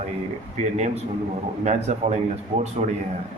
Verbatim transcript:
நிறைய நேம்ஸ் வந்து வரும். Match the ஃபாலோயிங்கில் ஸ்போர்ட்ஸோடைய